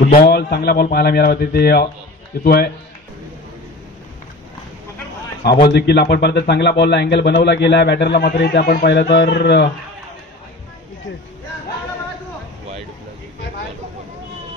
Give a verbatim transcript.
ball चांगला ball पाहायला मिळाला तिथे येतोय हा बॉल देखील आपण पाहिलं चांगला बॉलला अँगल बनवला गेला बॅटरला मात्र इथे आपण पाहिलं तर